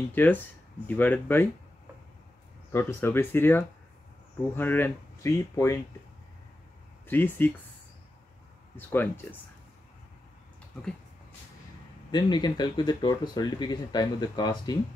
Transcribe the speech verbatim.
meters divided by total surface area two hundred three point three six square inches. Okay, then we can calculate the total solidification time of the casting.